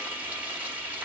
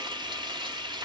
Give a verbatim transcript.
(no speech)